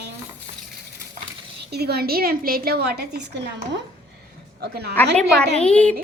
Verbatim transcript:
ఇదిగోండి మేము ప్లేట్లో వాటర్ తీసుకున్నాము. ఒక నార్మల్ ప్లేట్